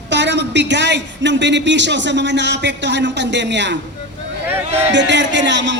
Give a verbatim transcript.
para magbigay ng benepisyo sa mga naapektuhan ng pandemya. Duterte lamang